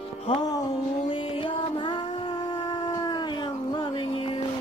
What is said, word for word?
Holy, am I, I'm loving you.